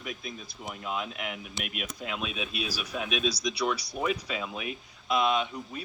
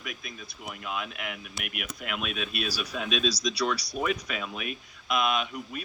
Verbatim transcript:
big thing that's going on, and maybe a family that he has offended, is the George Floyd family, uh, who we